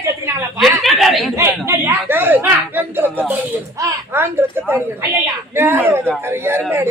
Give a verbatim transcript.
பெண்களுக்கு ஆண்களுக்கு